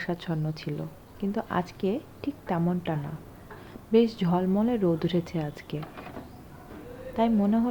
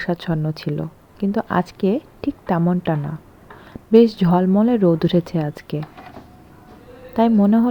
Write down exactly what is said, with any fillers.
কুয়াশাচ্ছন্ন ছিল, কিন্তু আজকে ঠিক তেমনটা না। বেশ ঝলমলে রোদ উঠেছে আজকে, তাই মনে হলো